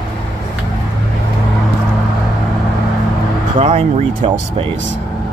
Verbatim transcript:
Prime retail space.